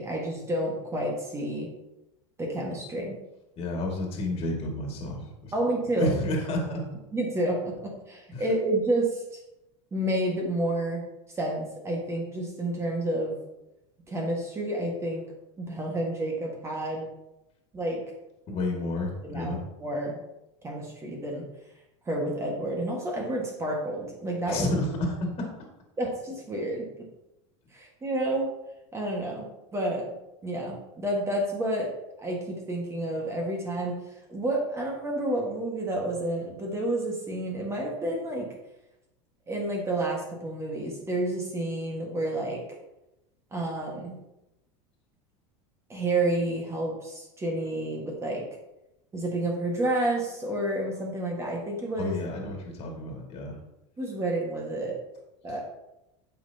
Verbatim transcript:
I just don't quite see the chemistry. Yeah, I was a team Jacob myself. Oh, me too. Me too. It, it just made more sense. I think just in terms of chemistry, I think Bella and Jacob had like way more, yeah, more chemistry than her with Edward. And also Edward sparkled. Like that was, that's just weird. You know? I don't know. But yeah, that that's what I keep thinking of every time. What I don't remember what movie that was in, but there was a scene, it might have been like in like the last couple movies, there's a scene where like um Harry helps Ginny with like zipping up her dress, or it was something like that. I think it was. Oh yeah, I know what you're talking about. Yeah. Whose wedding was it? Uh,